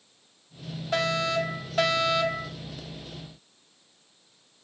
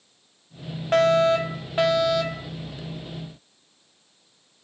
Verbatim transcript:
(no speech)